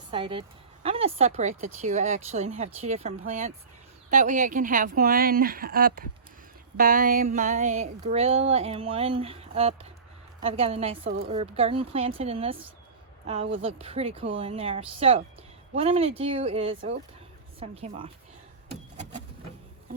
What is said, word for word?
excited. I'm going to separate the two actually and have two different plants. That way I can have one up by my grill and one up. I've got a nice little herb garden planted in this. Uh, would look pretty cool in there. So what I'm going to do is, oh, some came off.